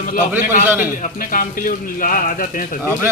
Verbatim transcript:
मतलब अपने काम, के लिए, अपने काम के लिए आ जाते हैं सर।